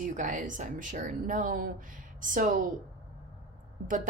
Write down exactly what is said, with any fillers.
you guys, I'm sure, know. So, but